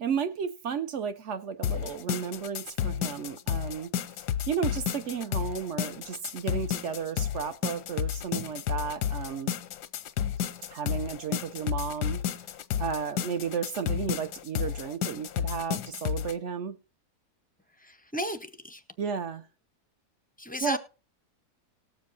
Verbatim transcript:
it might be fun to like have like a little remembrance for him. Um, you know, just like being home or just getting together, a scrapbook or something like that. Um, having a drink with your mom. Uh, maybe there's something you'd like to eat or drink that you could have to celebrate him. Maybe. Yeah. He was Yeah. up